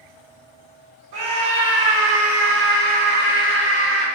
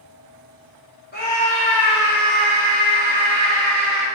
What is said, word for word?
(no speech)